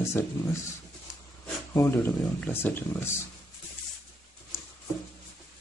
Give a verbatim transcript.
plus Z inverse whole divided by one plus Z inverse.